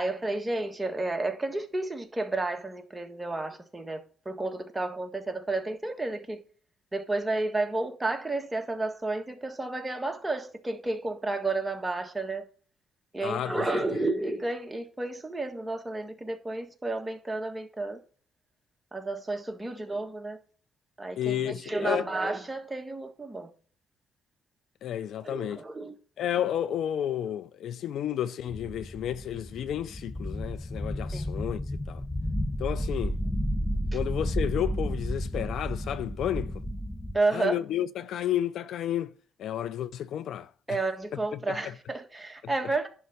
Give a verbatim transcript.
Aí eu falei, gente, é, é porque é difícil de quebrar essas empresas, eu acho, assim, né? Por conta do que tava acontecendo. Eu falei, eu tenho certeza que depois vai, vai voltar a crescer essas ações e o pessoal vai ganhar bastante. Se Quem, quem comprar agora na baixa, né? E aí Ah, com foi, certeza. e, ganha- e foi isso mesmo. Nossa, eu lembro que depois foi aumentando, aumentando. As ações subiu de novo, né? Aí quem Isso, investiu na é, baixa teve um lucro bom. é, exatamente. É, o, o- esse mundo, assim, de investimentos, eles vivem em ciclos, né? Esse negócio de Sim. ações e tal. Então, assim, quando você vê o povo desesperado, sabe, em pânico, ai meu Aham. Deus, tá caindo, tá caindo, é hora de você comprar. É hora de comprar. É verdade.